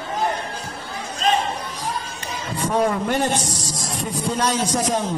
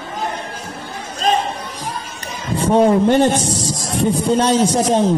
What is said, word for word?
four minutes fifty-nine seconds.